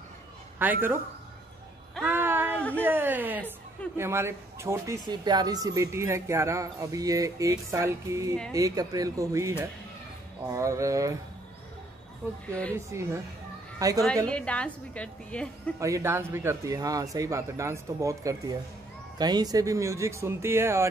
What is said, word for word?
हाय करो, हाय, यस। ये हमारे छोटी सी प्यारी सी बेटी है क्यारा, अभी ये एक साल की एक अप्रैल को हुई है और बहुत प्यारी सी है। हाय करो, और ये डांस भी करती है और ये डांस भी करती है। हाँ सही बात है, डांस तो बहुत करती है। कहीं से भी म्यूजिक सुनती है और